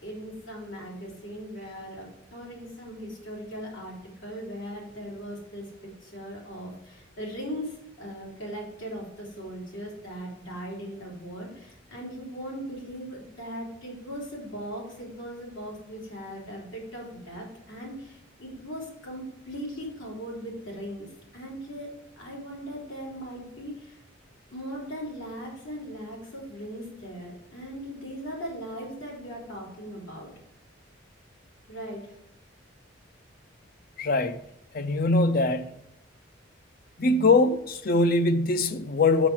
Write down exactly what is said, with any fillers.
in some magazine where or in some historical article where there was this picture of rings uh, collected of the soldiers that died in the war, and you won't believe that it was a box it was a box which had a bit of depth, and it was completely covered with rings. And uh, I wonder, there might be more than lakhs and lakhs of rings there, and these are the lives that we are talking about, right? Right. And you know that we go slowly with this World War